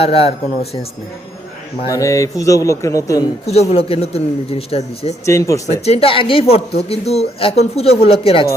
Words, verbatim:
আর আর কোনো সেন্স নেই, মানে এই পূজা উপলক্ষে নতুন পূজা উপলক্ষে নতুন জিনিসটা দিছে, চেইন পড়ছে, চেইনটা আগেই পড়তো কিন্তু এখন পূজা উপলক্ষে রাখছে।